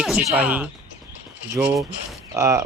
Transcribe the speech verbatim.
एक सिपाही जो आ,